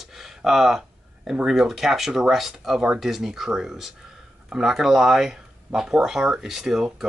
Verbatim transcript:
uh, and we're going to be able to capture the rest of our Disney cruise. I'm not going to lie, my port heart is still going.